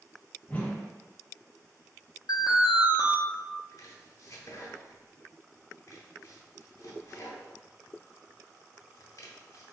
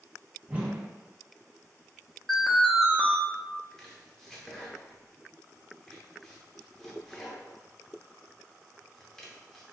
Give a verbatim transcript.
(no speech)